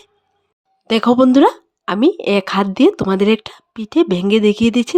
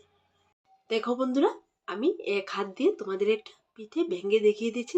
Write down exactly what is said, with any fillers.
দেখো বন্ধুরা, আমি এক হাত দিয়ে তোমাদের একটা পিঠে ভেঙে দেখিয়ে দিচ্ছি,